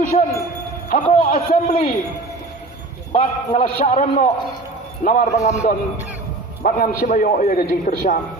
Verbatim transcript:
hako assembly bat ngalasyaran no namar bangam don bat ngam sibayo ya gajing tersyam